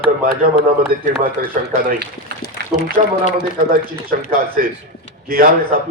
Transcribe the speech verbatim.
तर माझ्या मनामध्ये ते मात्र शंका नाही, तुमच्या मनामध्ये कदाचित शंका असेल की यावेळेस